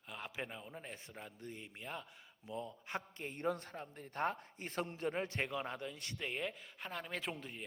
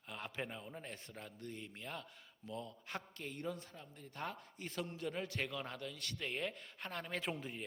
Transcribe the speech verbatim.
앞에 나오는 에스라, 느헤미야, 뭐 학계 이런 사람들이 다 이 성전을 재건하던 시대에 하나님의 종들이에요.